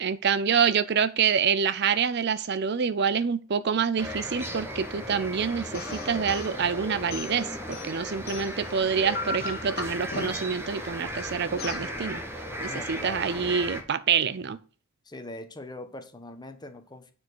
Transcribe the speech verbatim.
En cambio, yo creo que en las áreas de la salud igual es un poco más difícil porque tú también necesitas de algo, alguna validez, porque no simplemente podrías, por ejemplo, tener los conocimientos y ponerte a hacer algo clandestino. Necesitas allí papeles, ¿no? Sí, de hecho yo personalmente no confío,